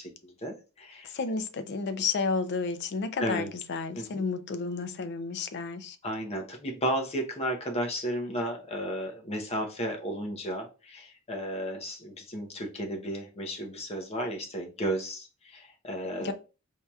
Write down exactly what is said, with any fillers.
Şekilde. Senin istediğin de bir şey olduğu için ne kadar Evet. güzel. Hı hı. Senin mutluluğuna sevinmişler. Aynen. Tabii bazı yakın arkadaşlarımla, eee, mesafe olunca, eee, ş bizim Türkiye'de bir meşhur bir söz var ya, işte, göz, eee